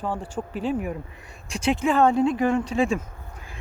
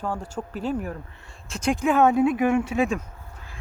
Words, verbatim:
Şu anda çok bilemiyorum. Çiçekli halini görüntüledim.